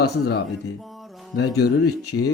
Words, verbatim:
Asız rabiti və görürük ki,